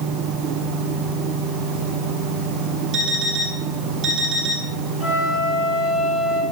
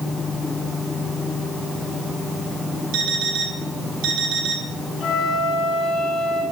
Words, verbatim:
(no speech)